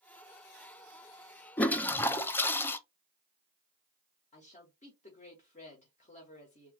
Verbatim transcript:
I shall beat the great Fred, clever as he